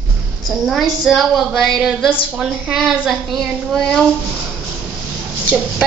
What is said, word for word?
It's a nice elevator. This one has a handrail.